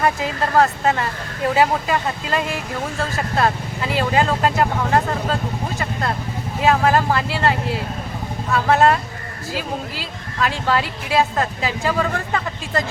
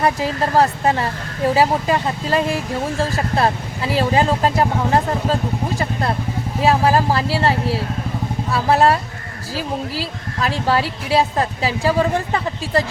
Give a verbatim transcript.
हा जैन धर्म असताना एवढ्या मोठ्या हत्तीला हे घेऊन जाऊ शकतात आणि एवढ्या लोकांच्या भावनासर्व दुखवू शकतात, हे आम्हाला मान्य नाही आहे. आम्हाला जी मुंगी आणि बारीक किडे असतात त्यांच्याबरोबरच तर हत्तीचा